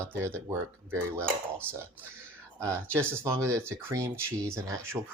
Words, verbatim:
out there that work very well also. Uh, just as long as it's a cream cheese, an actual